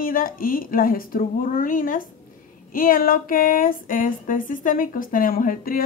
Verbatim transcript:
y las estroburulinas. Y en lo que es este sistémicos tenemos el trío